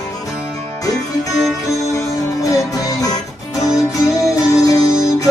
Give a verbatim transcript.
If you can come with me, would you?